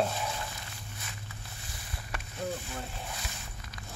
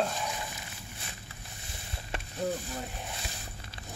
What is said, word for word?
Oh boy.